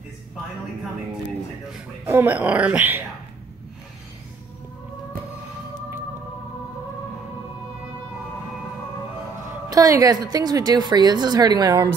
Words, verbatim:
is finally coming to Nintendo Switch. Oh, my arm. Yeah. I'm telling you guys, the things we do for you, this is hurting my arms.